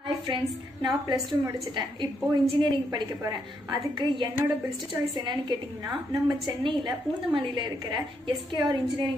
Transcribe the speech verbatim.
Hi friends, நான் plus two முடிச்சிட்டேன். இப்போ இன்ஜினியரிங் படிக்க போறேன். அதுக்கு என்னோட பெஸ்ட் சாய்ஸ் என்னன்னு கேட்டிங்கனா நம்ம சென்னையில பூந்தமல்லியில இருக்கிற S K R இன்ஜினியரிங்